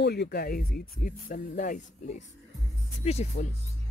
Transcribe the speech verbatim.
You guys, it's it's a nice place. It's beautiful.